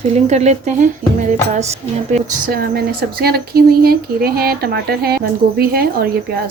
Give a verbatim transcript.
Filling कर लेते हैं। ये मेरे पास यहाँ पे कुछ मैंने सब्जियां रखी हुई हैं, खीरे हैं, टमाटर है, बंद गोभी है और ये प्याज।